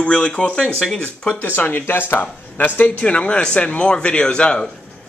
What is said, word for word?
really cool things. So you can just put this on your desktop. Now stay tuned, I'm going to send more videos out